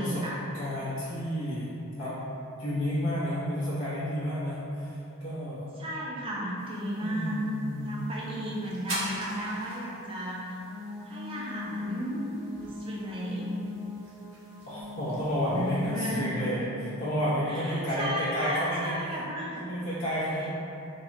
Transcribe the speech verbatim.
ประสบการณ์ที่ครับยูนิคมากนะเป็นประสบการณ์ที่ดีมากนะก็ใช่ค่ะดีอืมมากอยากไปอีกเหมือนกันคราวหน้าก็อยากจะให้อาหารสตริงเลย์อ๋อต้องระวังนิดนึงนะสตริงเลยต้องระวังนิดนึงก็อยู่ไกลใช่ใกล้ใช่ใช่ๆเขานิดนึงแบบ นิดนึงไกลๆเขา